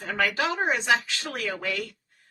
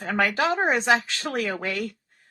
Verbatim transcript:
and my daughter is actually away